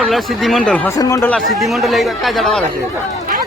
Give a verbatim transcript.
সিদ্ধি মন্ডল, হোসেন মন্ডল আর সিদ্ধি মন্ডল এই কাজ আছে।